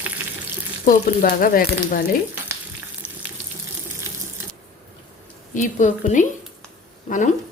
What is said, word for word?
పోపుని బాగా వేగనివ్వాలి. ఈ పోపుని మనం